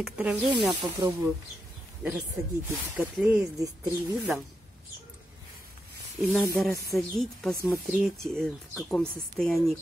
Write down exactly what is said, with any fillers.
Некоторое время я попробую рассадить эти котлеи. Здесь три вида. И надо рассадить, посмотреть, в каком состоянии